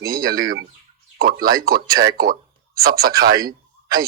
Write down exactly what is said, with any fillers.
นี้อย่าลืมกดไลค์กดแชร์กด ซับสไครบ์ ให้